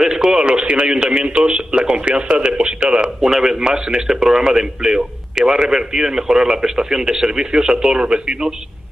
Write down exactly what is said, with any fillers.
Agradezco a los cien ayuntamientos la confianza depositada una vez más en este programa de empleo, que va a revertir en mejorar la prestación de servicios a todos los vecinos